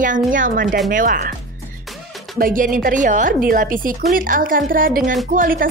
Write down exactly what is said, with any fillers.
yang nyaman dan mewah. Bagian interior dilapisi kulit Alcantara dengan kualitas